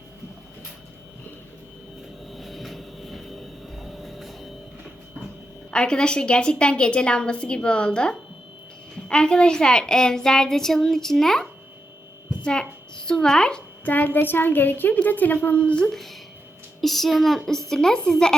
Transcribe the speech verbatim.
Arkadaşlar gerçekten gece lambası gibi oldu. Arkadaşlar e, zerdeçalın içine zer, su var. Zerdeçal gerekiyor. Bir de telefonunuzun ışığının üstüne siz de